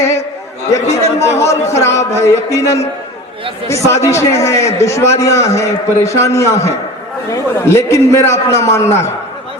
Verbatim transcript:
यकीनन माहौल खराब है, यकीनन साजिशें हैं, दुश्वारियां हैं, परेशानियां हैं, लेकिन मेरा अपना मानना है